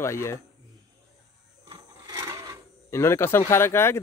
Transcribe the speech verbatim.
भाई है, इन्होंने कसम खा रखा है कि